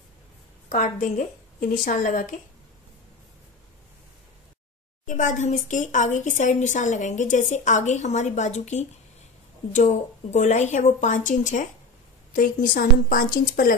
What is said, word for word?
काट देंगे ये निशान लगा के। इसके बाद हम इसके आगे की साइड निशान लगाएंगे। जैसे आगे हमारी बाजू की जो गोलाई है वो पांच इंच है, तो एक निशान हम पांच इंच पर